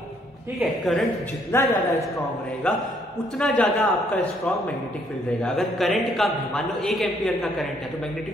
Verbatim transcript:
ठीक है। करंट जितना ज्यादा स्ट्रांग रहेगा उतना ज्यादा आपका स्ट्रांग मैग्नेटिक फील्ड रहेगा। अगर करंट का मान लो एक एम्पियर का करंट है तो मैग्नेटिक